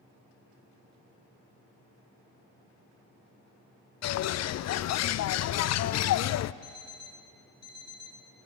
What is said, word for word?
(no speech)